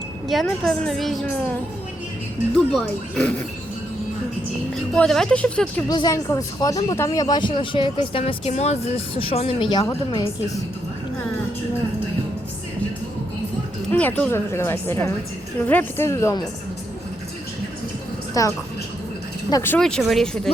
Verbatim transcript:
Я, напевно, візьму... Дубай. О, давайте ще все-таки близенько сходимо, бо там я бачила, що якийсь там ескімо з сушеними ягодами якісь. Ні, тут вже давайте беремо. Вже піти додому. Так. Так, швидше вирішуйте.